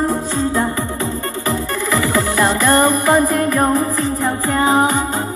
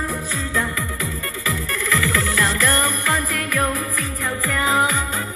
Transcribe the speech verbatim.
是的，空荡的房间用心悄悄。